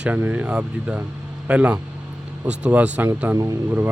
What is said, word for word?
ਨੇ ਆਪ ਜੀ ਦਾ ਪਹਿਲਾਂ, ਉਸ ਤੋਂ ਬਾਅਦ ਸੰਗਤਾਂ ਨੂੰ ਗੁਰਬਾਣੀ